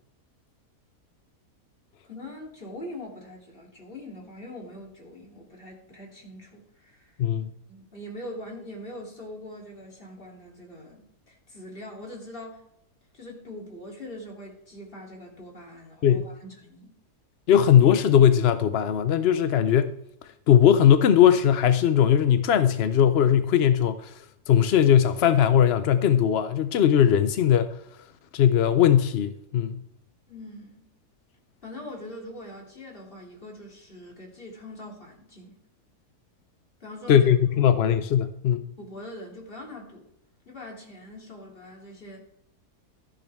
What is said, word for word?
可能酒饮我不太知道，酒饮的话，因为我没有酒瘾，我不太不太清楚，嗯，也没有完也没有搜过这个相关的这个资料，我只知道就是赌博确实是会激发这个多巴胺，然后多对，巴胺成瘾。有很多事都会激发多巴胺嘛，但就是感觉赌博很多更多时还是那种，就是你赚了钱之后，或者是你亏钱之后，总是就想翻盘或者想赚更多啊，就这个就是人性的这个问题。嗯嗯，反正我觉得如果要戒的话，一个就是给自己创造环境，比方说对对对，碰到管理是的。嗯赌博的人就不让他赌，你把他钱收了，把他这些